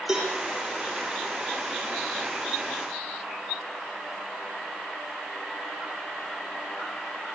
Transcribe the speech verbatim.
(no speech)